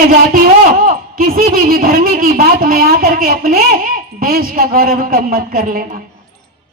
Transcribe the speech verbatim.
जाति हो, किसी भी विधर्मी की बात में आकर के अपने देश का गौरव कम मत कर लेना।